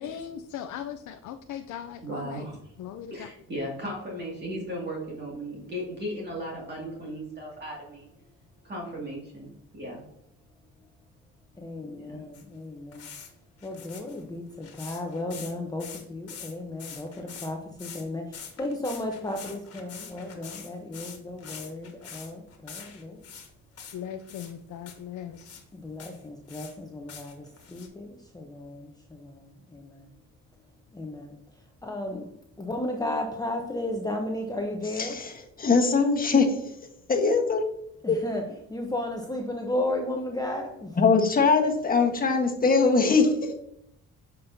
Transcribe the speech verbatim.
thing. So I was like, okay, God, go wow. ahead. Glory to God. Yeah, confirmation. He's been working on me, get, getting a lot of unclean stuff out of me. Confirmation. Yeah. Amen. Yeah. Amen. Well, glory be to God. Well done, both of you. Amen. Both of the prophecies. Amen. Thank you so much, Prophetess Kim. Well done. That is the word of God. Blessings. God bless. Blessings. Blessings. Woman, I receive it. Shalom. Shalom. Amen. Amen. Um, woman of God, Prophetess Dominique, are you there? Yes, I'm here. Yes, I'm You falling asleep in the glory, woman of God? I was trying to. I'm trying to stay awake.